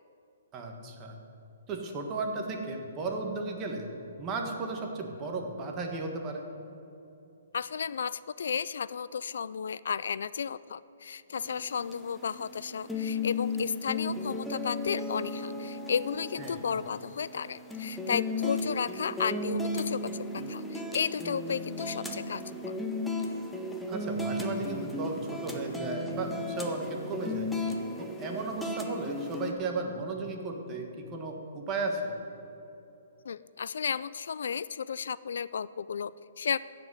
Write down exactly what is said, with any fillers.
আচ্ছা। তো ছোট আড্ডা থেকে বড় উদ্যোগে গেলে মাঝপথে সবচেয়ে বড় বাধা কি হতে পারে? আসলে মাঝপথে সাধারণত সময় আর এনার্জির অভাব, তাছাড়া সন্দেহ বা হতাশা এবং স্থানীয় ক্ষমতাবানদের অনীহা, এগুলোই কিন্তু হ্যাঁ। বড় বাধা হয়ে দাঁড়ায়। তাই ধৈর্য রাখা আর নিয়মিত যোগাযোগ রাখা, এই দুটা উপায় কিন্তু সবচেয়ে কার্যকর। আচ্ছা, মাঝে, মাঝে কিন্তু দল ছোট হয়ে যায় বা উৎসাহ অনেকের কমে যায়। তো এমন অবস্থা হলে সবাইকে আবার মনোযোগী করতে কি কোনো উপায় আছে? হুম, আসলে এমন সময়ে ছোট সাফল্যের গল্পগুলো শেয়ার